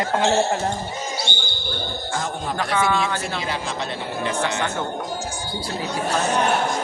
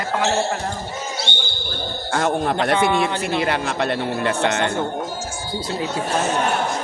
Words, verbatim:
Pangalawa pa lang. Ah, oo nga pala. Naka, Sinira, sinira nga pala nung lasal. Lasal, oo. Since eighty-five.